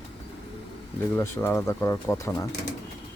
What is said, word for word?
এগুলো আসলে আলাদা করার কথা না।